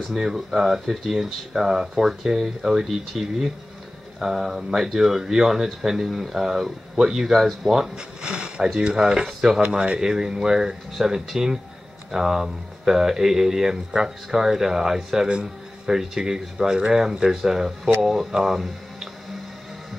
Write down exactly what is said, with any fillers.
This new uh, fifty inch uh, four K L E D T V. Uh, might do a review on it depending uh, what you guys want. I do have still have my Alienware seventeen, um, the eight eighty M graphics card, uh, i seven, thirty-two gigabyte of RAM. There's a full um,